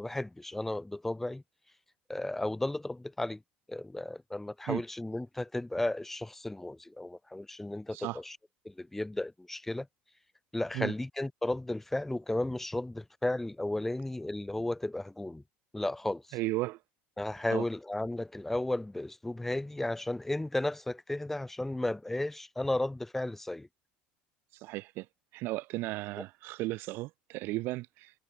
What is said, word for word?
ما باحبش، أنا بطبعي آآ أو ده اللي اتربيت عليه، آآ ما ما إمم. تحاولش إن أنت تبقى الشخص المؤذي، أو ما تحاولش إن أنت تبقى صح. الشخص اللي بيبدأ المشكلة، لأ إمم. خلّيك أنت رَد الفعل، وكمان مش رَد الفعل الأولاني اللي هو تبقى هجوم، لأ خالص، أيوه. آه. هاحاول أعاملك الأول بأسلوب هادي عشان أنت نَفْسك تهدى، عشان ما ابقاش أنا رَد فعل سيء. صحيح كده. إحنا وقتنا خلص أهو تقريبًا.